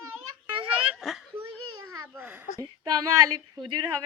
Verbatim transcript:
তো আমার আলিফ হুজুর হবে।